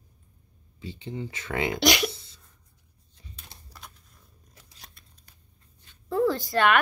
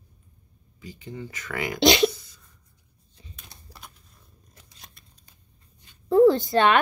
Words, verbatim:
Beacon Trance. Ooh, sock.